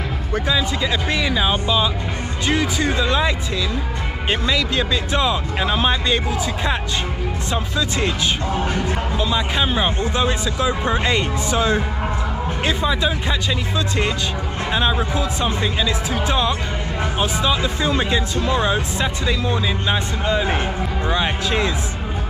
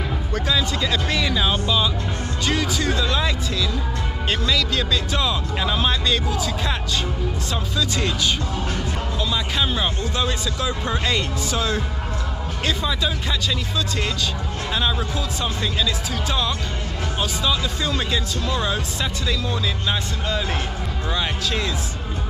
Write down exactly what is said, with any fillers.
We're going to get a beer now, but due to the lighting, it may be a bit dark and I might be able to catch some footage on my camera, although it's a GoPro eight. So if I don't catch any footage and I record something and it's too dark, I'll start the film again tomorrow, Saturday morning, nice and early. All right, cheers.